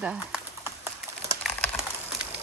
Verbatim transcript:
there.